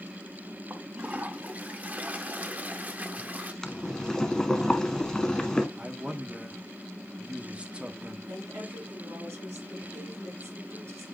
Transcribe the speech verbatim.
I wonder, you just talking. And everything was mistaken. Let's see.